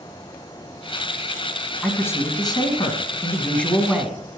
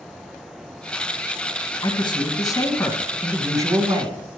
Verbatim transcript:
I proceeded to save her in the usual way.